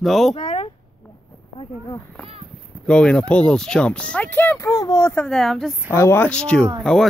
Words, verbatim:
No? Better? Yeah. Okay, go. Go in, pull those chumps. I can't pull both of them. I'm just. I watched you. I watched.